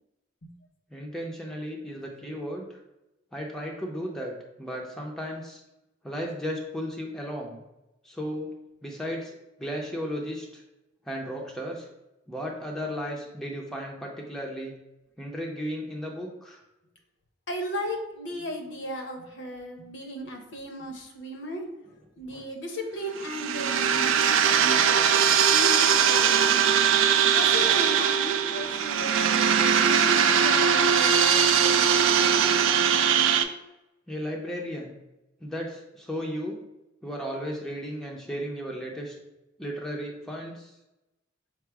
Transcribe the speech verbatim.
Intentionally is the key word. I try to do that, but sometimes life just pulls you along. So, besides glaciologists and rockstars, what other lives did you find particularly intriguing in the book? I like the idea of her being a famous swimmer. The discipline and the dedication seemed incredible. At the same time, there's a librarian who was fascinating. A librarian. That's so you. You are always reading and sharing your latest literary finds.